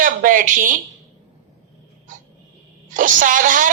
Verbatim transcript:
जब बैठी तो साधारण